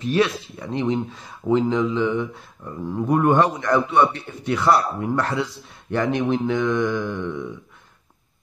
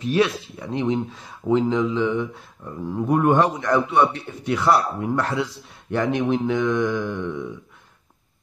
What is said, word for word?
بياس يعني وين وين نقولوها ونعاودوها بافتخار، وين محرز يعني وين